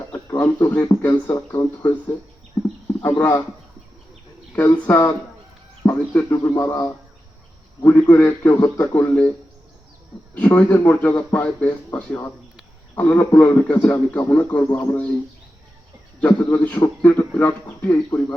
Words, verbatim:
আক্রান্ত হয়ে ক্যান্সার আক্রান্ত হয়েছে। আমরা ক্যান্সার পানিতে ডুবে মারা, গুলি করে কেউ হত্যা করলে শহীদের মর্যাদা পায়, বেহেশতবাসী হন। আল্লাহ রাব্বুল আলামিনের কাছে আমি কামনা করব আমরা এই জাতীয়তাবাদী শক্তির একটা বিরাট খুঁটি এই পরিবার